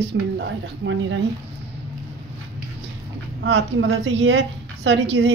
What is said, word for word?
बिस्मिल्लाहिर्रहमानिर्रहीम। हाथ की मदद से ये सारी चीज़ें